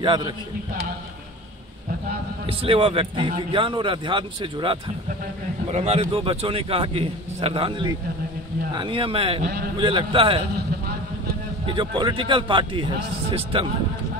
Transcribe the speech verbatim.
याद रखिए, इसलिए वह व्यक्ति विज्ञान और अध्यात्म से जुड़ा था। और हमारे दो बच्चों ने कहा कि श्रद्धांजलि आनी है। मैं मुझे लगता है कि जो पॉलिटिकल पार्टी है, सिस्टम है,